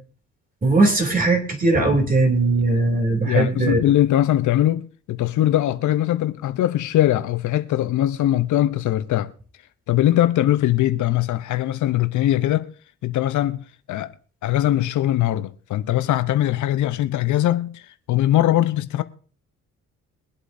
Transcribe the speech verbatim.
بص، في حاجات كتيرة قوي تاني آه، يعني بحب. مثلا إيه اللي انت مثلا بتعمله التصوير ده؟ اعتقد مثلا انت هتبقى في الشارع او في حته مثلا منطقه انت سافرتها. طب اللي انت بقى بتعمله في البيت بقى، مثلا حاجه مثلا روتينيه كده، انت مثلا آه، اجازه من الشغل النهارده، فانت مثلا هتعمل الحاجه دي عشان انت اجازه، ومن مره برضو تستفاد